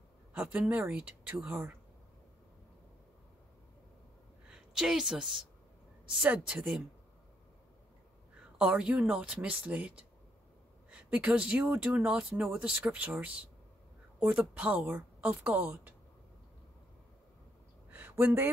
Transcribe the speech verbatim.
have been married to her. Jesus said to them, "Are you not misled, because you do not know the Scriptures or the power of God?" When they